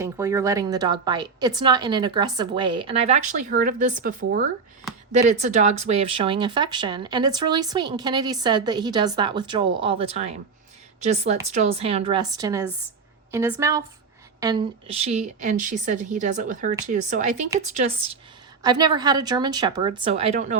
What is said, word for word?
think, while you're letting the dog bite. It's not in an aggressive way. And I've actually heard of this before, that it's a dog's way of showing affection. And it's really sweet. And Kennedy said that he does that with Joel all the time. Just lets Joel's hand rest in his in his mouth. And she and she said he does it with her too. So I think it's just, I've never had a German Shepherd, so I don't know